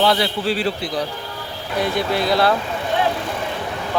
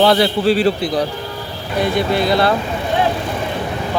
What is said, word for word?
আওয়াজে খুবই বিরক্তিকর। এই যে পেয়ে গেলাম